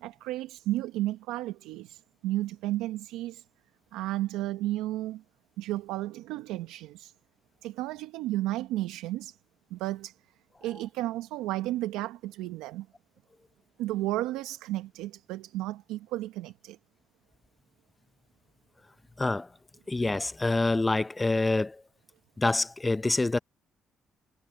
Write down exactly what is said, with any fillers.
that creates new inequalities, new dependencies, and uh, new geopolitical tensions. Technology can unite nations, but it, it can also widen the gap between them. The world is connected, but not equally connected. Uh, yes, uh, like uh, that's uh, this is the